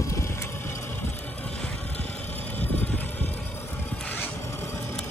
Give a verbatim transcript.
(no speech)